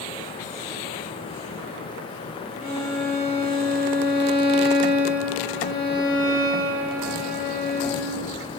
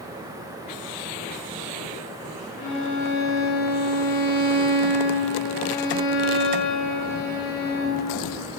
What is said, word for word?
(no speech)